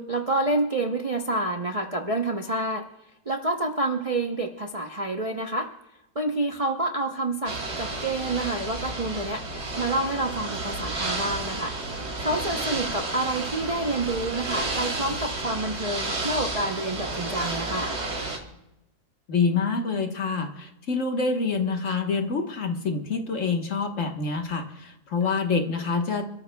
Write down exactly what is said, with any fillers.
แล้วก็เล่นเกมวิทยาศาสตร์นะคะกับเรื่องธรรมชาติแล้วก็จะฟังเพลงเด็กภาษาไทยด้วยนะคะบางทีเขาก็เอาคำศัพท์จากเกมนะคะหรือว่าการ์ตูนตัวเนี้ยมาเล่าให้เราฟังเป็นภาษาไทยได้นะคะเขาจะสนุกกับอะไรที่ได้เรียนรู้นะคะไปพร้อมกับความบันเทิงเท่ากับการเรียนแบบจริงจังนะคะ ดีมากเลยค่ะที่ลูกได้เรียนนะคะเรียนรู้ผ่านสิ่งที่ตัวเองชอบแบบเนี้ยค่ะเพราะว่าเด็กนะคะจะ